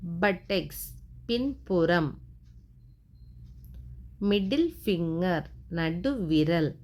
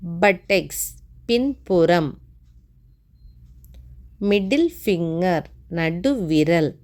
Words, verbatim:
Buttocks பின்புறம். Middle finger நடுவிரல்.